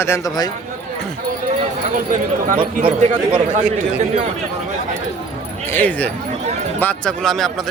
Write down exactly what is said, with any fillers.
দেন তো ভাই এই যে বাচ্চাগুলো আমি আপনাদের